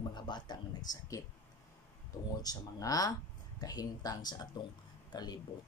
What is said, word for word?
mga bata nga nagsakit tungod sa mga kahintang sa atong kalibutan.